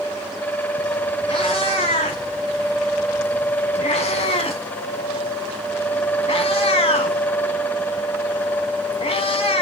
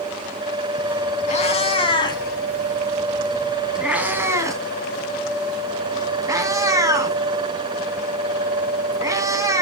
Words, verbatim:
(no speech)